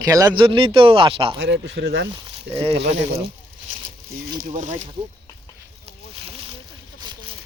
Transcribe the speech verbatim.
খেলার জন্যই তো আসা। ভাইরা একটু সরে যান, ইউটিউবার ভাই থাকুক।